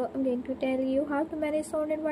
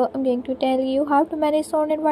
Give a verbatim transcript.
I'm going to tell you how to manage sound and